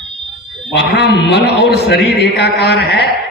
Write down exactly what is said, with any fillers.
वहां मन और शरीर एकाकार है।